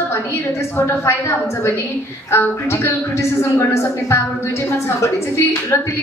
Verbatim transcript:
भने र त्यसबाट फाइदा हुन्छ भने क्रिटिकल क्रिटिसिजम गर्न सक्ने पावर दुईटैमा छ भने चाहिँ फेरि र त्यसले